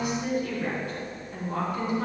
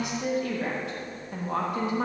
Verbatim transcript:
absolutely wrecked, and walked into